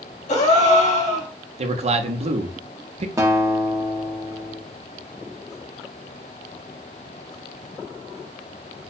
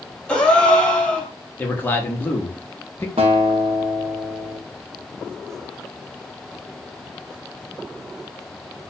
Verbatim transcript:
They were clad in blue. Pick